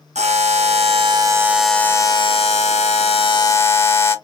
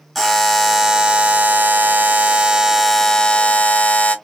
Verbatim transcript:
(no speech)